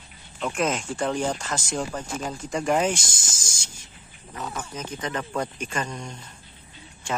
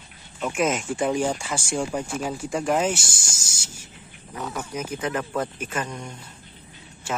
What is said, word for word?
Oke, kita lihat hasil pancingan kita guys. Nampaknya kita dapat ikan